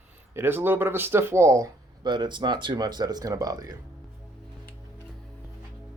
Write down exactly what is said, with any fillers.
It is a little bit of a stiff wall, but it's not too much that it's going to bother you.